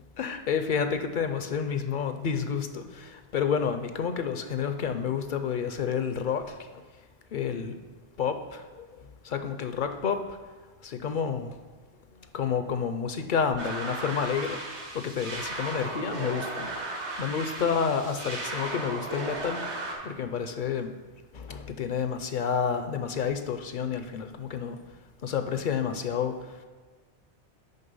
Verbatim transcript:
Eh, fíjate que tenemos el mismo disgusto. Pero bueno, a mí como que los géneros que más me gusta podría ser el rock, el pop, o sea, como que el rock pop, así como, como, como música de alguna forma alegre, porque te digo, así como energía, me gusta. No me gusta hasta el extremo que me gusta el metal, porque me parece que tiene demasiada, demasiada distorsión y al final como que no, no se aprecia demasiado